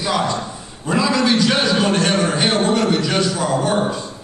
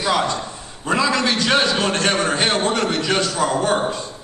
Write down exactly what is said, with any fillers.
Christ. We're not going to be judged going to heaven or hell. We're going to be judged for our works.